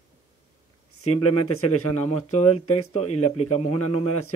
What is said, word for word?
Simplemente seleccionamos todo el texto y le aplicamos una numeración